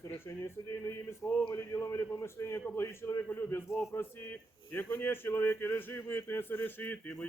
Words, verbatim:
Совершение содеянным ими словом или делом или помышлением, ко благи человеку любит, зло прости, яко не человек или живет, не сорешит, ибо